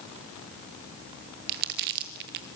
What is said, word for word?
(no speech)